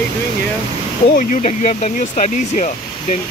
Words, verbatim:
What are you doing here? Oh, you you have done your studies here. Then